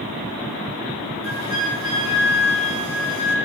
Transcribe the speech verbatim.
(no speech)